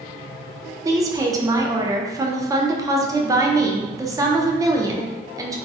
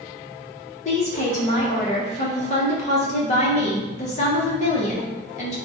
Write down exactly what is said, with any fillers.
Please pay to my order, from the fund deposited by me, the sum of a million and